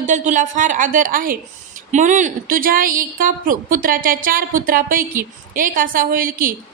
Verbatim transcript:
बद्दल तुला फार आदर आहे, म्हणून तुझ्या एका पुत्राच्या चार पुत्रापैकी एक असा होईल की